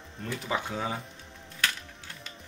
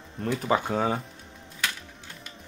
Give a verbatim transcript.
Muito bacana.